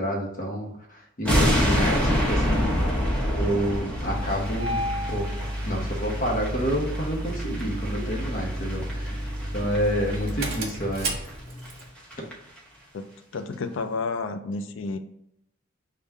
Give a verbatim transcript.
tão imerso, eu acabo, pô, não, só vou parar quando eu, quando eu conseguir, quando eu terminar, entendeu? Então é, é muito difícil, né? Tanto tanto que eu tava nesse,